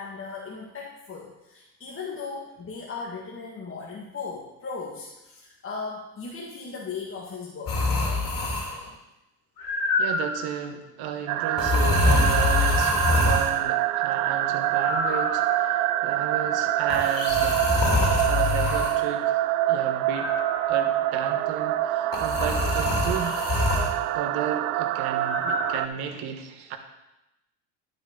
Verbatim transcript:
and uh, impactful, even though they are written in modern po- prose. Uh, you can feel the weight of his work. Yeah, that's a, uh impressive awareness about uh, ancient language, language and uh, rhetoric. A bit uh, daunting, uh, but a good author uh, can be, can make it